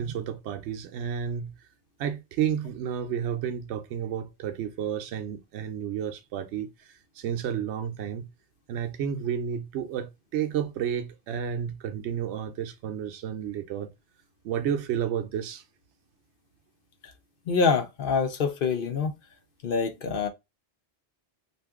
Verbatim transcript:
of the parties. And I think now we have been talking about thirty-first and, and New Year's party since a long time. And I think we need to uh, take a break and continue uh, this conversation later on. What do you feel about this? Yeah, I also feel, you know, like uh,